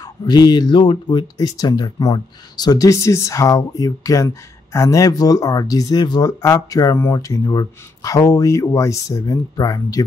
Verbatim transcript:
reload with standard mode. So this is how you can enable or disable AppToR mode in your Huawei Y seven Prime device.